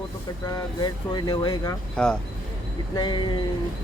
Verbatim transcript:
तो कचरा गैर सोचने होएगा हाँ इतना